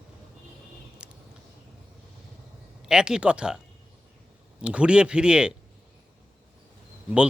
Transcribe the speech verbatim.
একই কথা ঘুরিয়ে ফিরিয়ে বল